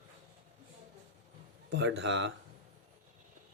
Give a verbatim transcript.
पढ़ा।